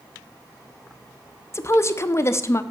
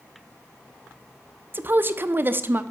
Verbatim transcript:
Suppose you come with us tomorrow.